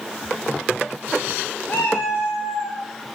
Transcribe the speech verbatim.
(no speech)